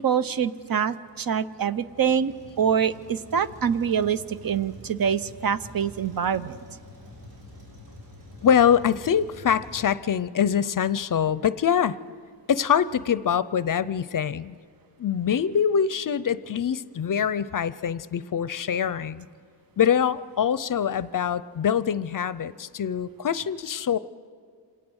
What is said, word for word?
People should fact check everything, or is that unrealistic in today's fast paced environment? Well, I think fact checking is essential, but yeah, it's hard to keep up with everything. Maybe we should at least verify things before sharing. But it al- also about building habits to question the source.